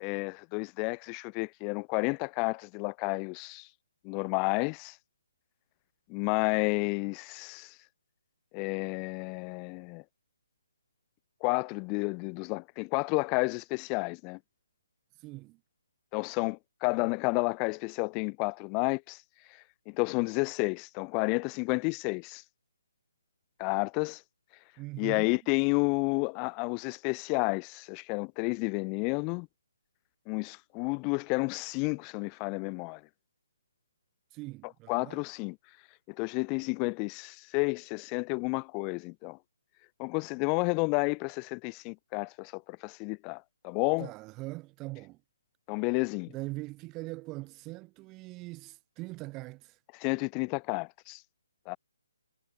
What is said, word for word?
é, dois decks, deixa eu ver aqui, eram quarenta cartas de lacaios normais, mais é, quatro de, de, dos tem quatro lacaios especiais, né? Sim. Então são cada, cada lacaio especial tem quatro naipes, então são dezesseis, então quarenta, cinquenta e seis cartas. Uhum. E aí tem o, a, os especiais, acho que eram três de veneno, um escudo, acho que eram cinco, se não me falha a memória. Sim. Quatro uhum. ou cinco. Então a gente tem cinquenta e seis, sessenta e alguma coisa, então. Vamos, considerar, vamos arredondar aí para sessenta e cinco cartas, pessoal, para facilitar, tá bom? Tá, uhum, tá bom. Então, belezinha. Daí ficaria quanto? cento e trinta cartas. cento e trinta cartas.